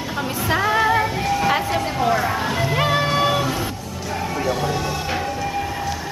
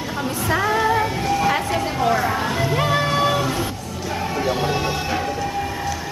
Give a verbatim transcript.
Kami sa Sephora.